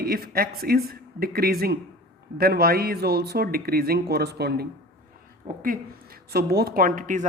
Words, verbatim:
if x is decreasing, then y is also decreasing corresponding. Okay, so both quantities are